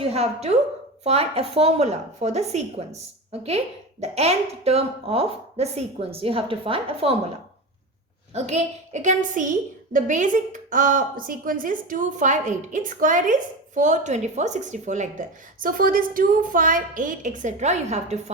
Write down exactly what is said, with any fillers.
you have to find a formula for the sequence. Okay, the nth term of the sequence, you have to find a formula. Okay, you can see the basic uh, sequence is two, five, eight. Its square is four, twenty-four, sixty-four, like that. So for this two, five, eight, et cetera, you have to find